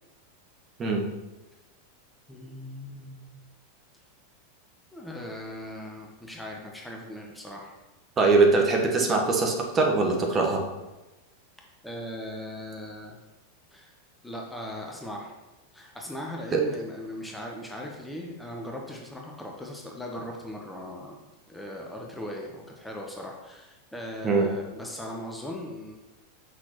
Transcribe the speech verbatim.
إمم. آآ مش عارف، ما فيش حاجة في دماغي بصراحة. طيب أنت بتحب تسمع قصص أكتر والّا تقرأها؟ آآ لأ، أسمعها. أسمعها لإن م م مش عار مش عارف ليه، أنا ما جرّبتش بصراحة أقرأ قصص، لأ جرّبت مرّة آآ قريت رواية وكانت حلوة بصراحة. إمم. آآ بس على ما أظُن